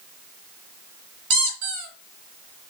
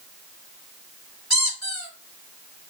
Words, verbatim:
(no speech)